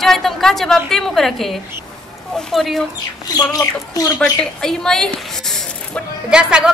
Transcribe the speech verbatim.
जाय तुम का जवाब दे मुकरा के ओ करियो बड़ मत खूर बटे आई माई जा सागवा